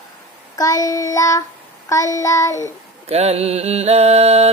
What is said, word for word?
كلا كلا كلا